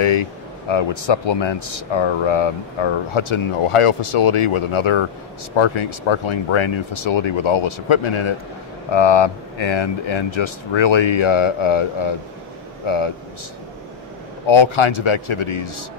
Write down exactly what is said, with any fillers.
Uh, which supplements our, um, our Hudson, Ohio facility with another sparkling, sparkling brand new facility with all this equipment in it, uh, and, and just really uh, uh, uh, uh, all kinds of activities